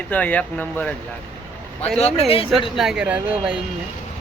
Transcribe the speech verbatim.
તો એક નંબર જ લાગે. ઇજ્જત ના કરાવે ભાઈ.